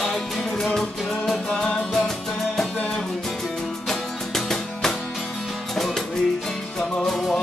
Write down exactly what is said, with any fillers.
quiero que nada te devuelva.